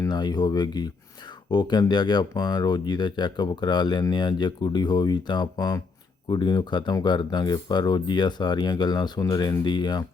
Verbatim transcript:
ਨਾ ਹੀ ਹੋਵੇਗੀ। ਉਹ ਕਹਿੰਦੇ ਆ ਕਿ ਆਪਾਂ ਰੋਜੀ ਦਾ ਚੈੱਕਅਪ ਕਰਾ ਲੈਂਦੇ ਹਾਂ, ਜੇ ਕੁੜੀ ਹੋਈ ਤਾਂ ਆਪਾਂ ਕੁੜੀ ਨੂੰ ਖ਼ਤਮ ਕਰ ਦਾਂਗੇ। ਪਰ ਰੋਜੀ ਆ ਸਾਰੀਆਂ ਗੱਲਾਂ ਸੁਣ ਰਹਿੰਦੀ ਆ।